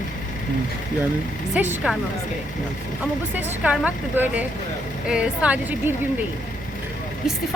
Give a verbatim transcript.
Yani ses çıkarmamız gerekiyor. Ama bu ses çıkarmak da böyle e, sadece bir gün değil. İstifa